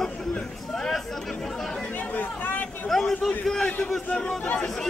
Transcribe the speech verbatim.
Та не толкайте ви з народом!